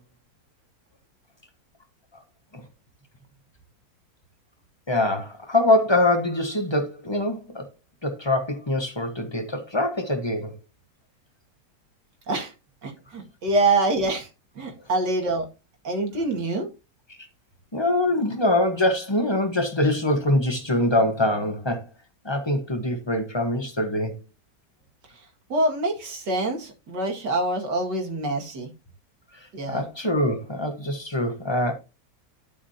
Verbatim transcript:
Yeah. How about uh, did you see that? You know, uh, the traffic news for today? The traffic again. Yeah, yeah, a little. Anything new? No, no, just you know, just the usual congestion downtown. Nothing too different from yesterday. Well, it makes sense. Rush hours always messy. Yeah. Uh, true, uh, just true. Uh,